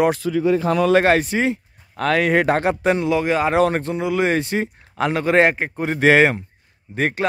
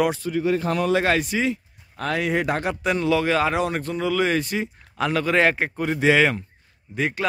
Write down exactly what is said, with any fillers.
রস চুরি করে খানোর লেগে আইসি আই হে ঢাকার তেন লগে আরো অনেকজন লই আইসি আন্না করে এক এক করে দেয়াম দেখলে